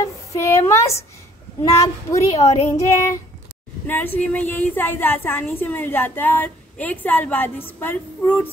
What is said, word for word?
Famous Nagpuri orange है। Nursery में यही साइज आसानी से मिल जाता है और एक साल बाद इस पर फ्रूट्स